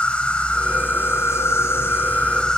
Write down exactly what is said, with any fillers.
(no speech)